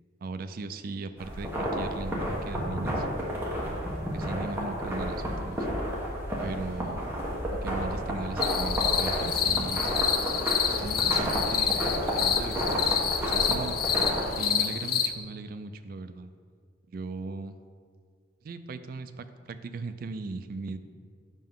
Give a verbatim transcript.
ahora sí o sí, aparte de cualquier lengua, hay que dar niños. Porque sí, me imagino que van a nosotros. Pero que no hayas tenido las experiencias previas, sí, es muy complicado que, que así no. Y me alegra mucho, me alegra mucho, la verdad. Yo, sí, Python es pac- prácticamente mi, mi